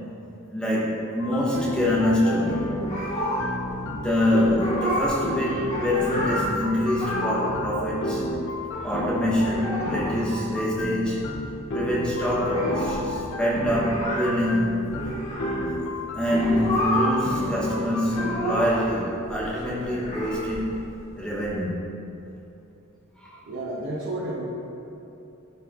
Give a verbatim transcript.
like most kirana store. The, the first ben- benefit is increased pro- profits, automation, reduces wastage, prevents stockouts, sped up billing, and improves customers' loyalty, ultimately boosting revenue. Yeah, that's what I